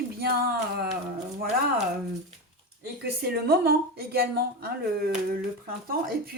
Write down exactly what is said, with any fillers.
bien, euh, voilà, euh, et que c'est le moment également, hein, le, le printemps. Et puis